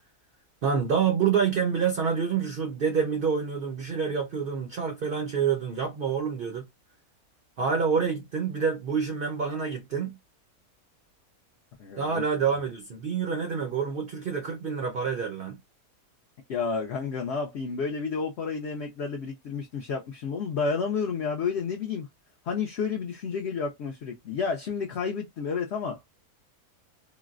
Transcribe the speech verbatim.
Lan daha buradayken bile sana diyordum ki şu dede mide oynuyordun, bir şeyler yapıyordun, çark falan çeviriyordun. Yapma oğlum diyordum. Hala oraya gittin. Bir de bu işin menbahına gittin. Daha Ya, hala devam ediyorsun. Bin euro ne demek oğlum? O Türkiye'de kırk bin lira para eder lan. ya kanka ne yapayım? Böyle bir de o parayı da emeklerle biriktirmiştim şey yapmışım. Oğlum dayanamıyorum ya böyle ne bileyim. Hani şöyle bir düşünce geliyor aklıma sürekli. Ya şimdi kaybettim evet ama